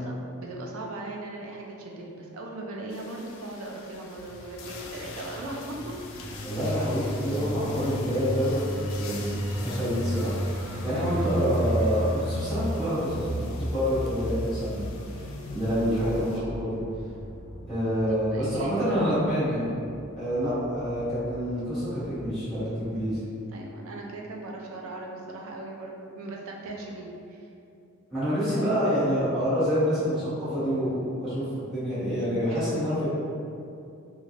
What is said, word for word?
بالضبط، بتبقى صعب عليّا إن أنا ألاقي حاجة تشدّني، بس أول ما بالاقيها برضه باقعد أقرا فيها مرّة، مرّتين، تلاتة وأروح برضه. لا أنا هاقول لِك كده وهاقول لِك القراية دوّة يعني بيخلّي السمع يعني حاولت أقرا بس ساعات باقرا كنت باقرا روايات مثلًا اللي هي الحاجات المشهورة دي. آآ طب بس عامةً يعني أنا ندمان يعني آآ لأ، آآ كان القصة كانت English لأ كانت إنجليزي. أيوه، أنا كده، كده ما باعرفش أقرا عربي الصراحة أوي برضه، ما باستمتعش بيه. ما أنا نفسي بقى يعني أبقى أقرا زي الناس المثقفة دي و وأشوف الدنيا إيه، يعني حاسس إن أنا فاهم